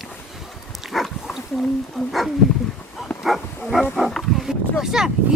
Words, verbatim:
Basta